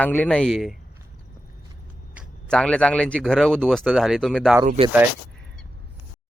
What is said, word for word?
चांगली नाही आहे. चांगल्या चांगल्यांची घरं उद्ध्वस्त झाली. तुम्ही दारू पिताय.